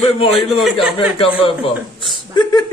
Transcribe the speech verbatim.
Fy moyn oedd o'n gafel gan fy efo.